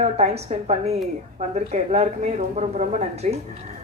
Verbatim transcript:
Time spend பண்ணி வந்திருக்க எல்லாருக்குமே ரொம்ப ரொம்ப ரொம்ப நன்றி.